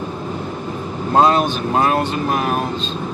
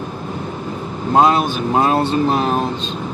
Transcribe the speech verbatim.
Miles and miles and miles.